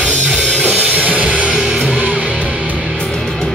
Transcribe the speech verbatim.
(no speech)